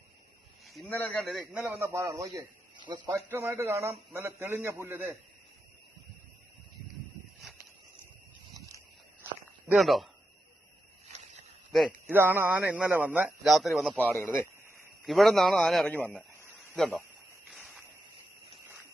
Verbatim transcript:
ഇന്നലെ കണ്ടത് ഇന്നലെ വന്ന പാടാണ് നോക്കിയേ, സ്പഷ്ടമായിട്ട് കാണാം നല്ല തെളിഞ്ഞ പുല്ല്. ഇത് കണ്ടോ, ദേ ഇതാണ് ആന ഇന്നലെ വന്ന രാത്രി വന്ന പാടുകൾ. ദേ ഇവിടെ നിന്നാണ് ആന ഇറങ്ങി വന്നത്. ഇത് കണ്ടോ,